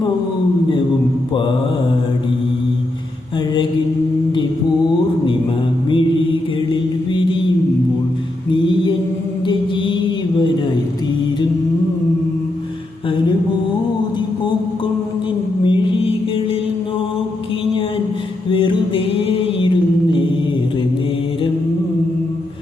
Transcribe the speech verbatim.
മൗനവും പാടി അഴകിൻ്റെ പൂർണിമ മിഴികളിൽ വിരിയുമ്പോൾ നീ എൻ്റെ ജീവനായി തീരും. അനുഭൂതി പൂക്കും നിൻ മിഴികളിൽ നോക്കി ഞാൻ വെറുതെ